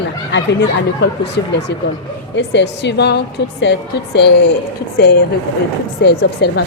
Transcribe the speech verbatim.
à venir à l'école pour suivre les écoles. Et c'est suivant toutes ces, toutes ces, toutes ces, toutes ces observations